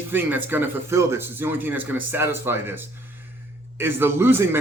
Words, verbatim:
thing that's going to fulfill this, it's the only thing that's going to satisfy this, is the losing mentality.